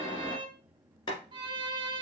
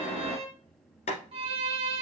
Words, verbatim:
(no speech)